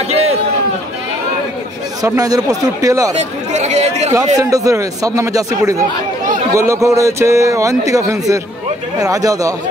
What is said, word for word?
ষাট নয় হাজার প্রস্তুত টেলার ক্লাব সেন্টার্সের হয়ে সাত নম্বর জার্সি পরিধান। গোলরক্ষক রয়েছে অয়ন্তিকা ফেন্সের রাজাদা।